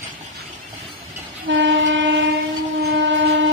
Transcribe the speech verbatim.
(no speech)